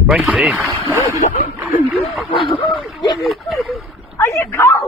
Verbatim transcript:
Race in. Are you cold?